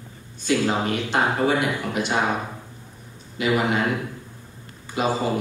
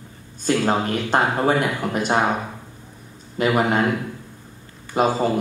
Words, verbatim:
สิ่งเหล่านี้ตามพระบัญญัติของพระเจ้าในวันนั้นเราคง